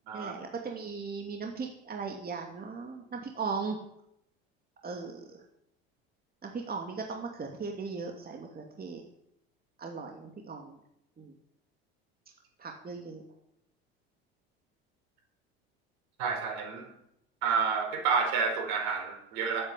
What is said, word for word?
นั่นแหละแล้วก็จะมีมีน้ำพริกอะไรอีกอย่างเนาะน้ำพริกอ่องเออน้ำพริกอ่องนี่ก็ต้องมะเขือเทศเยอะๆใส่มะเขือเทศอร่อยน้ำพริกอ่องผักเยอะๆใช่ใช่เห็นอ่าพี่ปาแชร์สูตรอาหารเยอะแล้ว